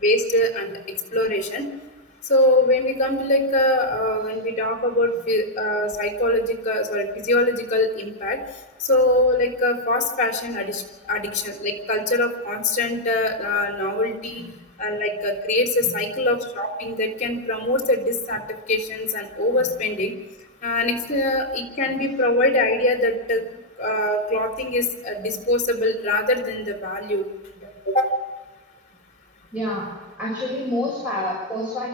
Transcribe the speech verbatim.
waste and exploration. So when we come to like uh, uh, when we talk about phy- uh, psychological sorry physiological impact, so like uh, fast fashion addic- addiction, like culture of constant uh, uh, novelty, uh, like uh, creates a cycle of shopping that can promote the dissatisfactions and overspending. Uh, next, uh, it can be provide idea that uh, uh, clothing is uh, disposable rather than the value. Yeah, actually, most fa- post